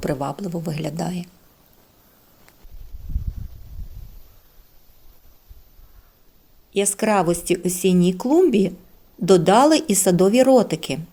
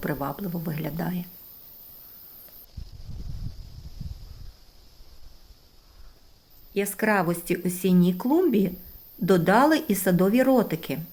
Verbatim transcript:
привабливо виглядає. Яскравості осінній клумбі додали і садові ротики.